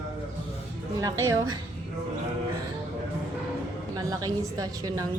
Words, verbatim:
Laki oh. Malaking statue ng